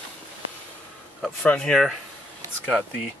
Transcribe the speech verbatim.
Up front here, it's got the